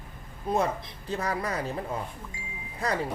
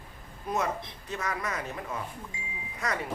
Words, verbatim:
งวดที่ผ่านมานี่มันออกห้าหนึ่ง